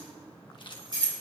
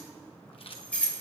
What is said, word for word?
(no speech)